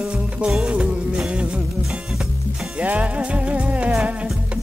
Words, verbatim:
for me. Yeah,